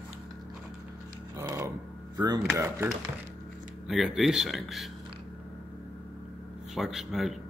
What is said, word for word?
um, Vroom adapter. I got these things. Flex Mag